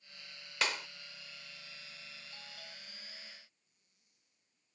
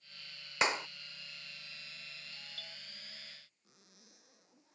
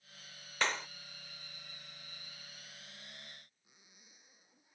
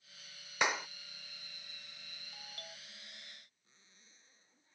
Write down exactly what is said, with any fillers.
(no speech)